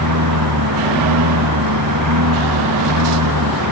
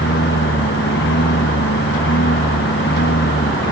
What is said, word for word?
(no speech)